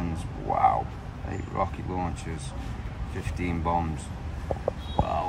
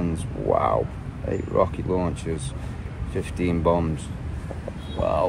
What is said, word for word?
Wow, eight rocket launchers, fifteen bombs. Wow.